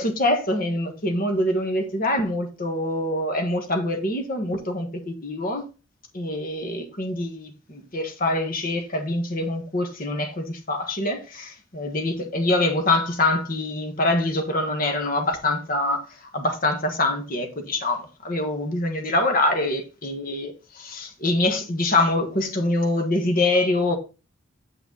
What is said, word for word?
È successo che, che il mondo dell'università è molto, è molto agguerrito, è molto competitivo e quindi per fare ricerca, vincere concorsi non è così facile. Eh, devi, io avevo tanti santi in paradiso, però non erano abbastanza, abbastanza santi, ecco, diciamo. Avevo bisogno di lavorare e, e, e i miei, diciamo, questo mio desiderio